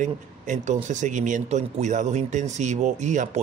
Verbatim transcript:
entonces seguimiento en cuidados intensivos y apoyo.